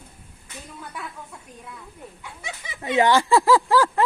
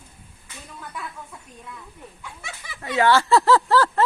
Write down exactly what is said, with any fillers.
Sinong matakaw sa pira? Ayan.